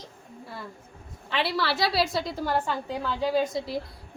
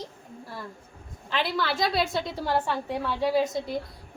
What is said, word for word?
आणि माझ्या बेडसाठी तुम्हाला सांगते, माझ्या बेडसाठी